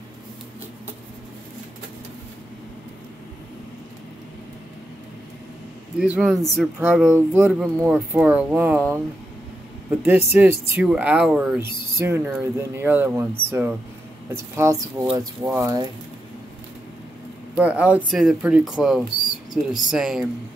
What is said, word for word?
These ones are probably a little bit more far along, but this is two hours sooner than the other one, so it's possible that's why. But I would say they're pretty close to the same.